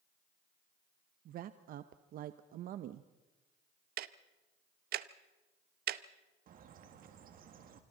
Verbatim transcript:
Wrap up like a mummy.